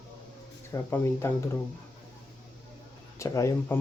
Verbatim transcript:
Tsaka pamintang durog. Tsaka yung pam